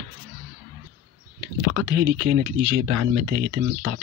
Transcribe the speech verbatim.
فقط هذه كانت الإجابة عن متى يتم تعطيل